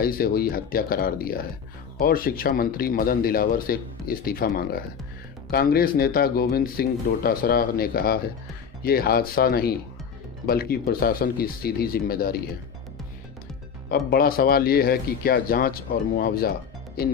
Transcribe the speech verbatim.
से हुई हत्या करार दिया है और शिक्षा मंत्री मदन दिलावर से इस्तीफा मांगा है। कांग्रेस नेता गोविंद सिंह डोटासरा ने कहा है, ये हादसा नहीं बल्कि प्रशासन की सीधी जिम्मेदारी है। अब बड़ा सवाल ये है कि क्या जांच और मुआवजा